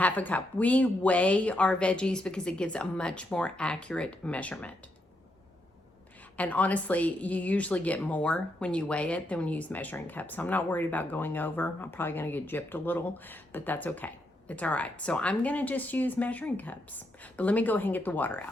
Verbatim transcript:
half a cup. We weigh our veggies because it gives a much more accurate measurement. And honestly, you usually get more when you weigh it than when you use measuring cups. So I'm not worried about going over. I'm probably gonna get gypped a little, but that's okay. It's all right. So I'm gonna just use measuring cups. But let me go ahead and get the water out.